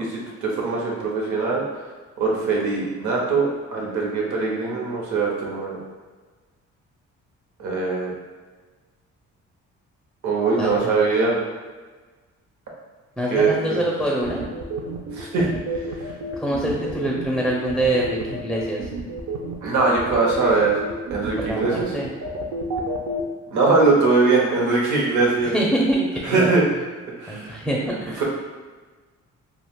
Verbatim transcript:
Instituto de Formación Profesional, Orfelinato, Albergue Peregrino, Museo de Arte Moderno. Eh... Uy, no, no sabía. ¿Me has ganado solo por una? Sí. ¿Cómo se tituló el primer álbum de Enrique Iglesias? No, yo qué vas a ver. Enrique Iglesias. No sé. No, lo tuve bien, Enrique Iglesias.